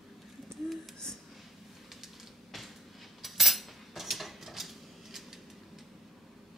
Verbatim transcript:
This.